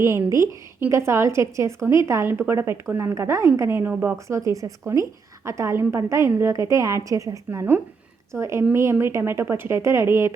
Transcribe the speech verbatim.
అయింది. ఇంకా salt check చేసుకొని తాలింపు కూడా పెట్టుకున్నాను కదా, ఇంకా నేను బాక్స్లో తీసేసుకొని ఆ తాలింపు అంతా ఇందులోకి అయితే యాడ్ చేసేస్తున్నాను. సో ఎమ్మీ ఎమ్మీ టమాటో పచ్చడి అయితే రెడీ అయిపోయింది.